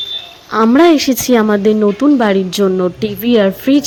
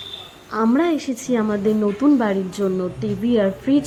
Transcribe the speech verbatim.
আমরা এসেছি আমাদের নতুন বাড়ির জন্য টিভি আর ফ্রিজ